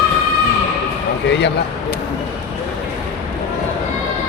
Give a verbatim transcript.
โอเคเยี่ยมละ